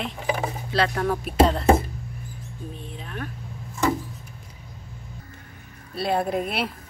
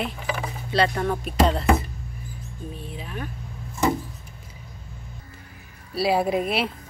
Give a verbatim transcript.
plátano picadas. Mira, le agregué